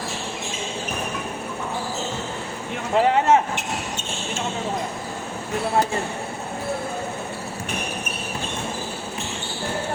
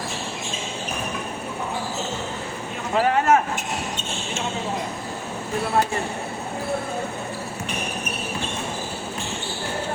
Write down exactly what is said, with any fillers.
Wala na. Hindi ka